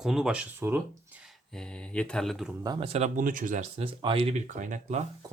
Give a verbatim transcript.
konu başı soru e, yeterli durumda. Mesela bunu çözersiniz. Ayrı bir kaynakla